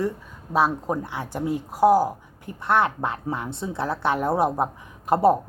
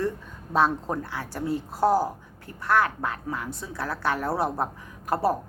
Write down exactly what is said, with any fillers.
บางคนอาจจะมีข้อพิพาทบาดหมางซึ่งกันและกันแล้วเราแบบเขาบอก